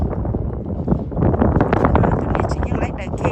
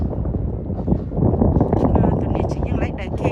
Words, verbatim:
cho nên tôi nghĩ chị dân lấy đời kia